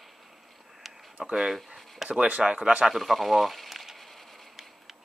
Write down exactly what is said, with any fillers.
Okay, that's a glitch shot because I shot through the fucking wall.